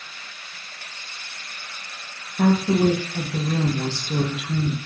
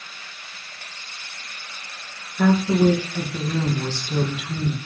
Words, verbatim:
Half the width of the room was still between.